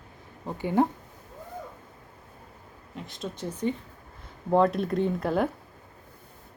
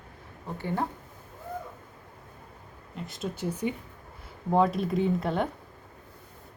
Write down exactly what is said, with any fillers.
ఓకేనా. నెక్స్ట్ వచ్చేసి bottle green colour,